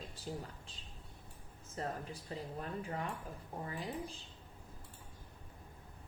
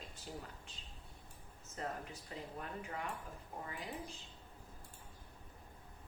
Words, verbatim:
too much. So I'm just putting one drop of orange